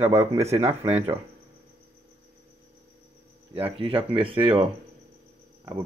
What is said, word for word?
trabalho eu comecei na frente, ó. E aqui já comecei, ó,